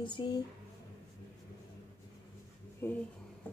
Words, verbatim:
easy. Okay.